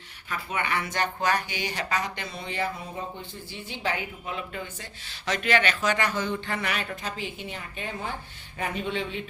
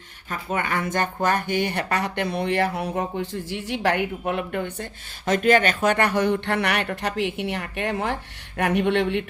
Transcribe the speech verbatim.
শাকৰ আঞ্জা খোৱা সেই হেঁপাহতে মই ইয়াৰ সংগ্ৰহ কৰিছোঁ যি যি বাৰীত উপলব্ধ হৈছে হয়তো ইয়াত এশ এটা হৈ উঠা নাই তথাপি এইখিনি শাকেৰে মই ৰান্ধিবলৈ বুলি